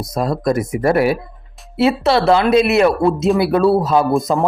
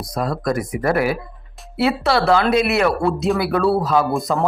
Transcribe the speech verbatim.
ಸಹಕರಿಸಿದರೆ ಇತ್ತ ದಾಂಡೇಲಿಯ ಉದ್ಯಮಿಗಳು ಹಾಗೂ ಸಮಾಜ